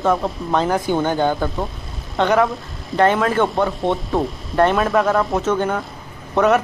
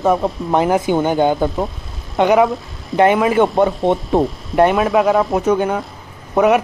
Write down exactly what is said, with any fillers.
तो आपका माइनस ही होना है ज़्यादातर। तो अगर आप डायमंड के ऊपर हो तो डायमंड पे अगर आप पहुँचोगे ना और अगर